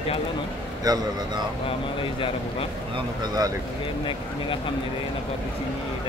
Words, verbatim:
yàlla na. yàlla na waaw. waaw maa ngi lay ziar bu baax. noonu ko zaalik. ngeen nekk ñi nga xam ne day na bokk ci ñi